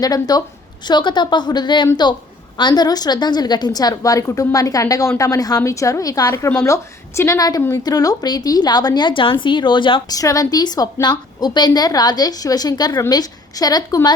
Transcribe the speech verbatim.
ఉండడంతో శోకతాప హృదయంతో అందరూ శ్రద్ధాంజలి ఘటించారు. వారి కుటుంబానికి అండగా ఉంటామని హామీ ఇచ్చారు. ఈ కార్యక్రమంలో చిన్ననాటి మిత్రులు ప్రీతి, లావణ్య, ఝాన్సీ, రోజా, శ్రవంతి, స్వప్న, ఉపేందర్, రాజేష్, శివశంకర్, రమేష్, శరత్ కుమార్,